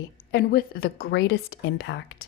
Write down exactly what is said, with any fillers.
and with the greatest impact.